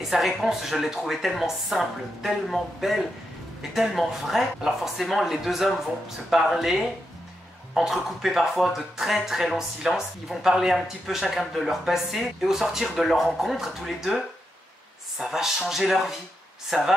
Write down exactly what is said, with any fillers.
Et sa réponse, je l'ai trouvée tellement simple, tellement belle et tellement vraie. Alors forcément, les deux hommes vont se parler, entrecoupés parfois de très très longs silences. Ils vont parler un petit peu chacun de leur passé. Et au sortir de leur rencontre, tous les deux, ça va changer leur vie. Ça va